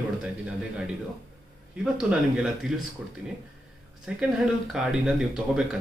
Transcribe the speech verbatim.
ನೋಡ್ತಾ ಇದ್ದೀನಿ ಅದೇ ಗಾಡಿದು. ಇವತ್ತು ನಾನು ನಿಮಗೆಲ್ಲ ತಿಳಿಸ್ಕೊಡ್ತೀನಿ. ಸೆಕೆಂಡ್ ಹ್ಯಾಂಡಲ್ ಗಾಡಿನ ನೀವು ತೊಗೋಬೇಕಂತ